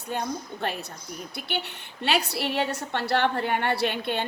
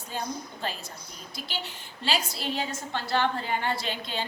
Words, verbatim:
इसलिए हम उगाई जाती है। ठीक है, नेक्स्ट एरिया जैसे पंजाब, हरियाणा, जे एंड के यानी